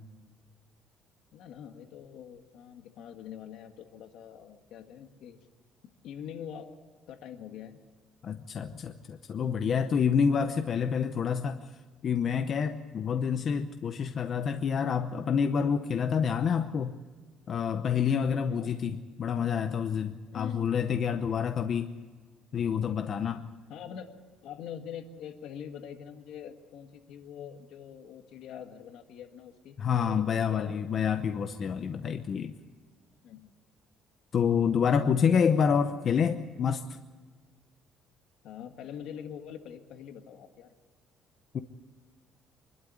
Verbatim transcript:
ना ना, अभी तो शाम के पाँच बजने वाले हैं, अब तो थोड़ा सा क्या कहें कि इवनिंग वॉक का टाइम हो गया है। अच्छा अच्छा अच्छा, चलो बढ़िया है। तो इवनिंग वॉक से पहले पहले थोड़ा सा, कि मैं क्या है बहुत दिन से कोशिश कर रहा था कि यार आप अपन ने एक बार वो खेला था, ध्यान है आपको? अ, पहेलियां वगैरह बूझी थी, बड़ा मजा आया था उस दिन। आप बोल रहे थे कि यार दोबारा कभी फ्री हो तो बताना। हाँ, आपने आपने उस दिन एक एक पहेली भी बताई थी ना मुझे, कौन सी थी वो, जो वो चिड़िया घर बनाती है अपना, उसकी मेरे हाँ, को बया याद वाली, है। बया की घोंसले वाली बताई थी एक। हम्म, तो दोबारा पूछेगा एक बार और खेले, मस्त। हाँ, पहले मुझे लेकिन वो वाली पहली पहेली बताओ आप यार।